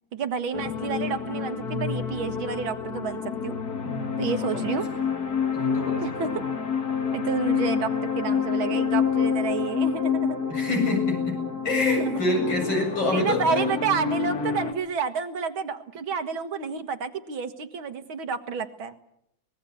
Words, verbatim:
ठीक है, भले ही मैं असली वाली डॉक्टर नहीं बन सकती पर ये पीएचडी वाली डॉक्टर तो बन सकती हूँ, तो ये सोच रही हूँ। तो मुझे डॉक्टर के नाम से बोला गया डॉक्टर इधर आइए। फिर कैसे? तो अभी तो अरे पता है आधे लोग तो कंफ्यूज हो जाते हैं, उनको लगता है क्योंकि आधे लोगों को नहीं पता कि पीएचडी की वजह से भी डॉक्टर लगता है।